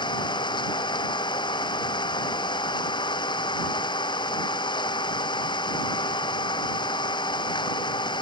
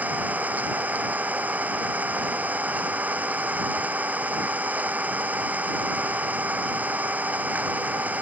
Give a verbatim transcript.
(no speech)